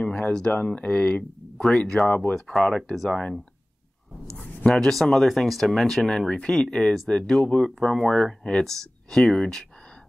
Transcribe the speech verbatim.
has done a great job with product design. Now, just some other things to mention and repeat is the dual boot firmware. It's huge.